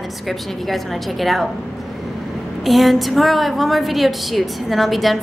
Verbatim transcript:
in the description if you guys want to check it out. And tomorrow I have one more video to shoot, and then I'll be done